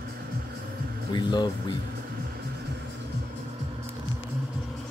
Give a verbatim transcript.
We love weed.